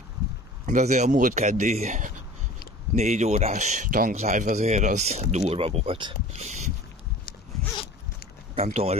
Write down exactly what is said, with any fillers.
De azért a múlt keddi négy órás tanklife azért az durva volt. Nem tudom, hogy